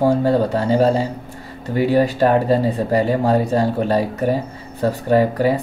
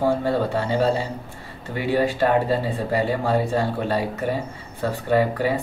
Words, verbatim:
Phone में तो बताने वाले हैं। तो वीडियो स्टार्ट करने से पहले हमारे चैनल को लाइक करें, सब्सक्राइब करें।